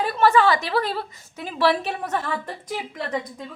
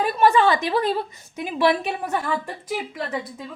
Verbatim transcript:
तरी माझा हात आहे बघ, हे बघ तिने बंद केलं, माझा हातच चेपला त्याच्यात. ते बघ